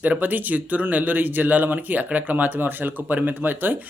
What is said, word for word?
తిరుపతి, చిత్తూరు, నెల్లూరు ఈ జిల్లాలో మనకి అక్కడక్కడ మాత్రమే వర్షాలకు పరిమితం అవుతాయి.